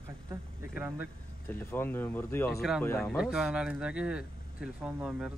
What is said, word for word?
Qayerda? Ekranda telefon nomerini yozib qo'yamiz. Ekranlaringizdagi telefon nomeri